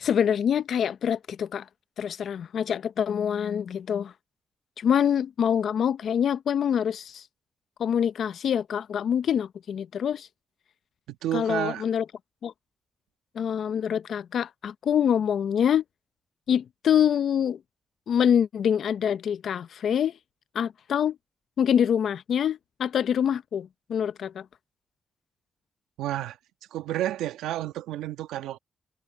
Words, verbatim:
Sebenarnya kayak berat gitu, Kak, terus terang, ngajak ketemuan gitu. Cuman mau nggak mau kayaknya aku emang harus komunikasi ya, Kak, nggak mungkin aku gini terus. Betul, Kalau Kak. menurut Kakak eee, menurut Kakak, aku ngomongnya itu mending ada di kafe atau mungkin di rumahnya atau di rumahku menurut Kakak? Wah, cukup berat ya, Kak, untuk menentukan lokasi.